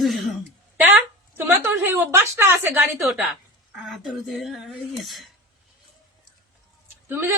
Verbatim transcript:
তা তোমার তো সেই অভ্যাসটা আছে গাড়িতে ওটা তুমি